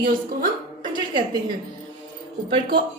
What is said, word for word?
उसको हम अंडर कहते हैं। ऊपर को